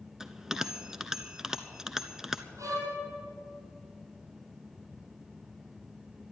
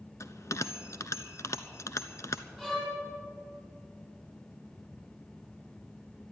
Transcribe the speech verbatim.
(no speech)